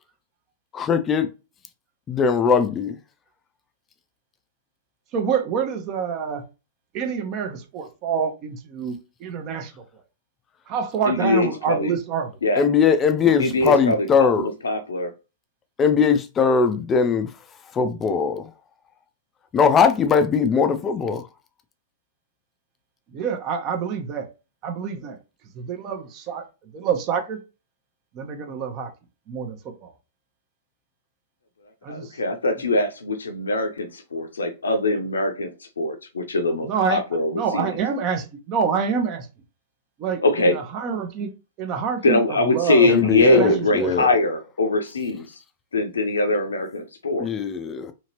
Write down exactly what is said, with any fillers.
cricket, then rugby. So where where does uh, any American sport fall into international play? How far down our list are we? Yeah. N B A N B A is probably, probably third. Popular. N B A's third, then football. No, hockey might be more than football. Yeah, I, I believe that. I believe that because if they love soccer, if they love soccer, then they're gonna love hockey more than football. I just, okay, I thought you asked which American sports, like other American sports, which are the most no, popular. I, no, I am asking. No, I am asking. Like okay. in the hierarchy, in the hierarchy, then I, I would say N B A is ranked higher overseas than any other American sport. Yeah.